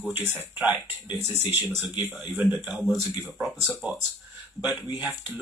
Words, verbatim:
coaches have tried, the association also give, uh, even the government also give a proper support. But we have to look